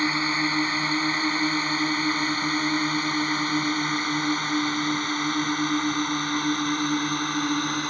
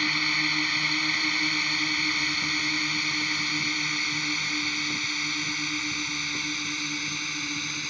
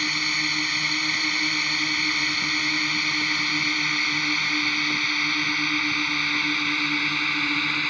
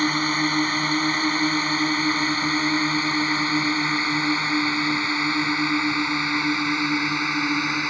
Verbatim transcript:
(no speech)